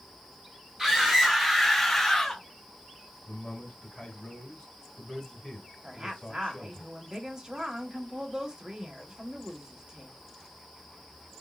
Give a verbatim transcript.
The moment the kite rose, the birds hid. Perhaps I, who am big and strong, can pull those three hairs from the rose's tail.